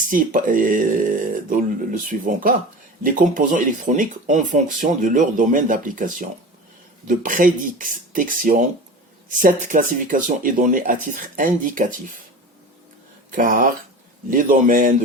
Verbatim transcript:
Si, euh, dans le suivant cas, les composants électroniques en fonction de leur domaine d'application, de prédiction, cette classification est donnée à titre indicatif, car les domaines